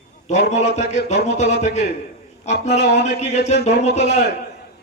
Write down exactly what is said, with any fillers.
ধর্মতলা থেকে ধর্মতলা থেকে আপনারা অনেকেই গেছেন ধর্মতলায়,